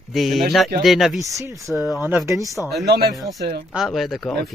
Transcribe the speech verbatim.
Des, na des navy seals euh, en Afghanistan. Hein, euh, non, même français. Hein. Ah ouais, d'accord. Okay.